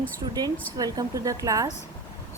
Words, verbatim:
Students, welcome to the class.